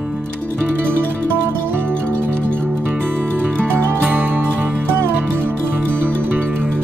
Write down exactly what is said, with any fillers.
(no speech)